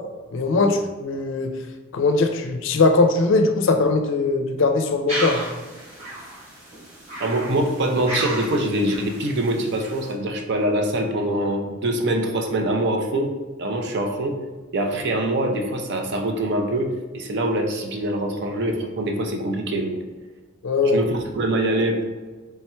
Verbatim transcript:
Mais au moins, tu, euh, comment dire, tu y vas quand tu veux et du coup, ça permet de, de garder sur le long terme. Alors, moi, moi, pour pas te mentir, des fois, j'ai des, j'ai des pics de motivation. Ça veut dire que je peux aller à la salle pendant deux semaines, trois semaines, un mois à fond. Vraiment, je suis à fond. Et après un mois, des fois, ça, ça retombe un peu. Et c'est là où la discipline, elle rentre en jeu. Et franchement, des fois, c'est compliqué. Donc, je me Euh, force quand même à y aller.